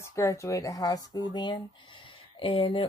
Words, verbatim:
Graduated high school then, and it